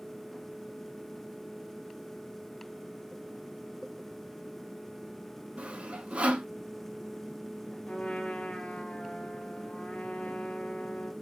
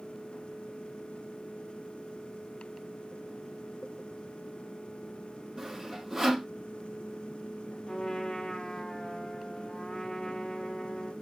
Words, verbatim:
(no speech)